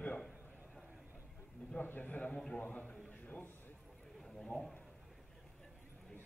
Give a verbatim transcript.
Le peur qui a fait la montre au raté des choses, un moment.